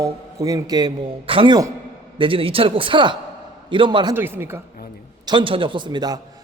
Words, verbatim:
어, 고객님께 뭐 강요 내지는 이 차를 꼭 사라 이런 말 한 적 있습니까? 아니요. 전 전혀 없었습니다.